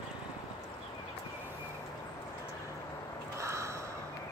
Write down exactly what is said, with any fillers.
(no speech)